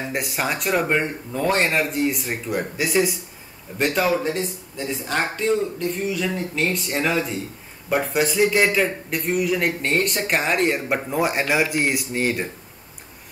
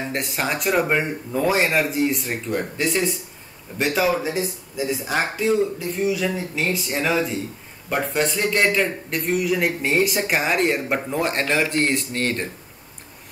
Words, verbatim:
and saturable, no energy is required. This is without, that is, that is active diffusion, it needs energy, but facilitated diffusion, it needs a carrier, but no energy is needed.